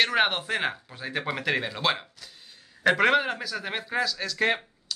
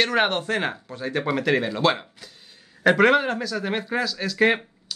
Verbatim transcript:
en una docena, pues ahí te puedes meter y verlo. Bueno, el problema de las mesas de mezclas es que